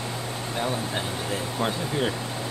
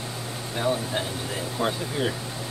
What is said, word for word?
Valentine's Day. Of course, if you're